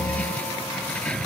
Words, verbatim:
(no speech)